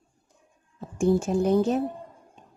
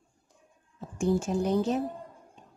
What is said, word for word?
अब तीन चैन लेंगे,